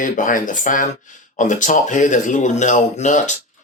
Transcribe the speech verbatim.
here behind the fan. On the top here, there's a little knurled nut.